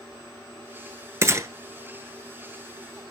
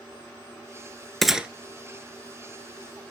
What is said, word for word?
(no speech)